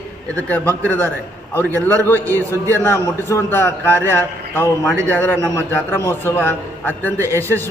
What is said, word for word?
ಇದಕ್ಕೆ ಭಕ್ತರಿದ್ದಾರೆ. ಅವರಿಗೆಲ್ಲರಿಗೂ ಈ ಸುದ್ದಿಯನ್ನು ಮುಟ್ಟಿಸುವಂಥ ಕಾರ್ಯ ತಾವು ಮಾಡಿದ್ದಾದರೆ ನಮ್ಮ ಜಾತ್ರಾ ಮಹೋತ್ಸವ ಅತ್ಯಂತ ಯಶಸ್ವಿ